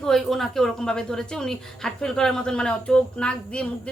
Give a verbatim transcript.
ওই ওনাকে ওরকমভাবে ধরেছে, উনি হার্ট ফেল করার মতন মানে চোখ নাক দিয়ে মুখ দিয়ে